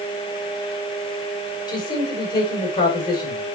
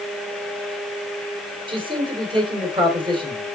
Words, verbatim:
She seemed to be taking the proposition